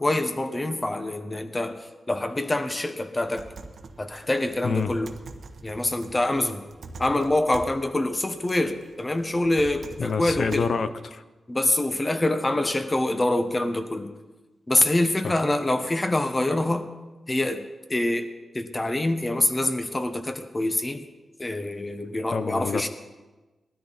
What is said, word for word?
كويس برضه ينفع، لان انت لو حبيت تعمل الشركه بتاعتك هتحتاج الكلام ده كله. امم يعني مثلا بتاع امازون عمل موقع والكلام ده كله سوفت وير، تمام، شغل بس اكواد وكده، إدارة أكتر. بس وفي الاخر عمل شركه واداره والكلام ده كله. بس هي الفكره، صح. انا لو في حاجه هغيرها هي إيه، التعليم. يعني مثلا لازم يختاروا دكاتره كويسين، إيه، بيرا- طبعا بيعرفوا لا يشرحوا